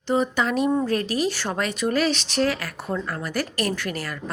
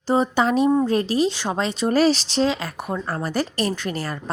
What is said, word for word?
তো তানিম রেডি, সবাই চলে এসছে, এখন আমাদের এন্ট্রি নেওয়ার পালা।